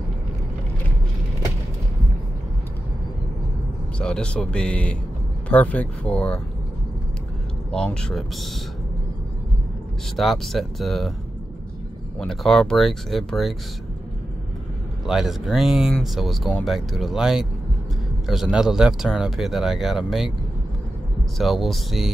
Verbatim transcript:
So this will be perfect for long trips. Stop, set the, when the car brakes, it brakes. Light is green, so it's going back through the light. There's another left turn up here that I gotta make. So we'll see